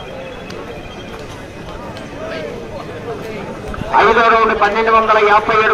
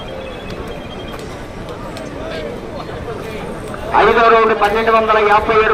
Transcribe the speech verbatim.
ఐదో రౌండ్ పన్నెండు వందల యాభై ఏడు